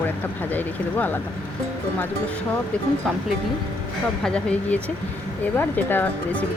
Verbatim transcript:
একটা ভাজাই রেখে দেবো আলাদা। তো মাছগুলো সব দেখুন কমপ্লিটলি সব ভাজা হয়ে গিয়েছে। এবার যেটা রেসিপি